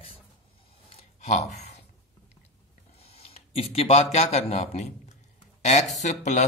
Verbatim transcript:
Half. इसके बाद क्या करना आपने, x प्लस